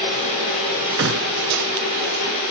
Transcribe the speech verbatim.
(no speech)